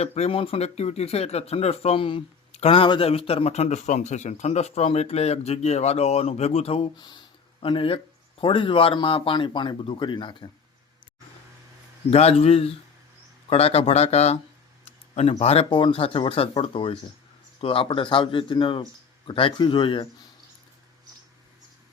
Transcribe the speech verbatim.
Pre monsoon activity છે એટલે thunderstorm ઘણા બધા વિસ્તારમાં થંડરસ્ટોર્મ થશે. થંડરસ્ટોર્મ એટલે એક જગ્યાએ વાદળોનું ભેગું થવું અને એક થોડી જ વારમાં પાણી પાણી બધું કરી નાખે. ગાજવીજ, કડાકા ભડાકા અને ભારે પવન સાથે વરસાદ પડતો હોય છે, તો આપણે સાવચેતીને રાખવી જોઈએ.